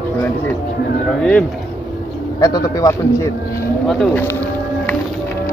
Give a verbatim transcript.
Bulan disit. Bismillahirrahmanirrahim. Eh tutupi watu disit. Watu.